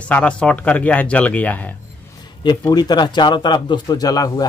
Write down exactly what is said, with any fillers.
सारा शॉर्ट कर गया है, जल गया है। ये पूरी तरह चारों तरफ दोस्तों जला हुआ